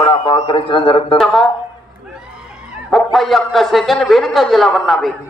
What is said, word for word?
కూడా బహుకరించడం జరుగుతుంది. ముప్పై ఒక్క సెకండ్ వెనుకంజలో ఉన్నవి.